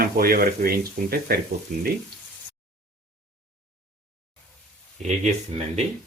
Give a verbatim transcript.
పోయే వరకు వేయించుకుంటే సరిపోతుంది. వేగేసిందండి.